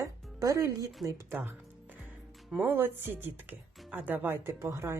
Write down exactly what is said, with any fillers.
перелітний птах. Молодці, дітки! А давайте пограємо